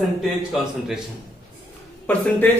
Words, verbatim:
percentage concentration. Percentage